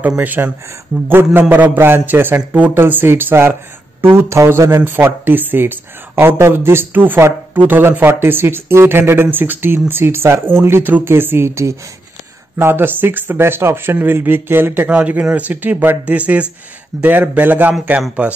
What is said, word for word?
automation, good number of branches, and total seats are two thousand forty seats. Out of this two thousand forty seats, eight hundred sixteen seats are only through K C E T. Now the sixth best option will be K L E Technological University, but this is their Belgaum campus.